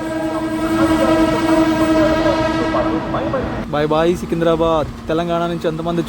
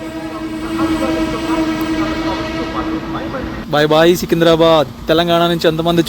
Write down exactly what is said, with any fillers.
Bye bye Secunderabad. Telangana నుంచి ఎంతమంది